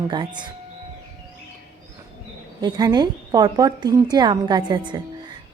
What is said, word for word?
গাছ। এখানে পরপর তিনটে আম গাছ আছে।